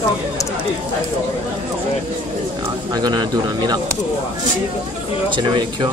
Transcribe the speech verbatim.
I'm gonna do the meetup. Generate a cure.